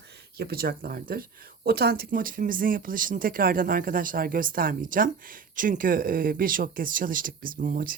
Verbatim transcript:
yapacaklardır. Otantik motifimizin yapılışını tekrardan arkadaşlar göstermeyeceğim. Çünkü birçok kez çalıştık biz bu motif.